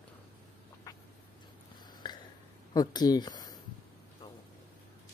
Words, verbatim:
Oke.